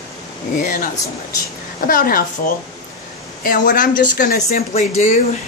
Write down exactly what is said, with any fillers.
Yeah, not so much. About half full. And what I'm just going to simply do